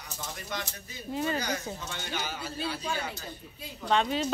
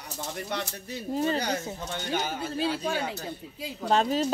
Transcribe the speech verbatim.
বাবির বার্থডে দিন